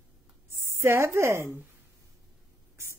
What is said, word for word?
seven.